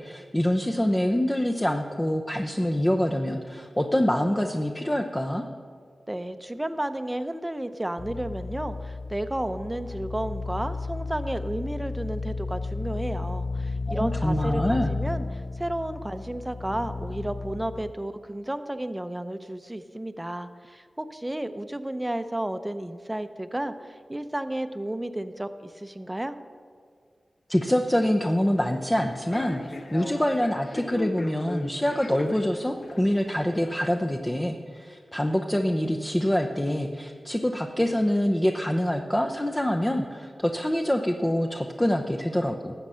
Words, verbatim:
이런 시선에 흔들리지 않고 관심을 이어가려면 어떤 마음가짐이 필요할까? 네, 주변 반응에 흔들리지 않으려면요, 내가 얻는 즐거움과 성장에 의미를 두는 태도가 중요해요. 어, 이런 자세를 정말. 가지면 새로운 관심사가 오히려 본업에도 긍정적인 영향을 줄 수 있습니다. 혹시 우주 분야에서 얻은 인사이트가 일상에 도움이 된 적 있으신가요? 직접적인 경험은 많지 않지만 우주 관련 아티클을 보면 시야가 넓어져서 고민을 다르게 바라보게 돼. 반복적인 일이 지루할 때 지구 밖에서는 이게 가능할까 상상하면 더 창의적이고 접근하게 되더라고.